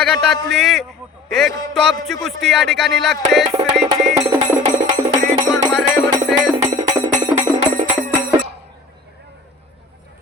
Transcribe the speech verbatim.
गटातली एक टॉपची कुस्ती या ठिकाणी लागते. श्रीची श्री चोरमारे वर्सेस